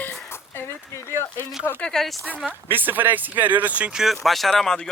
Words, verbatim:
Evet geliyor. Elini korkak karıştırma. Bir sıfır eksik veriyoruz çünkü başaramadı.